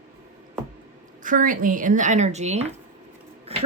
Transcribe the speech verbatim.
currently in the energy,